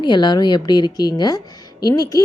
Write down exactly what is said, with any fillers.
எல்லாரும் எப்படி இருக்கீங்க? இன்னைக்கு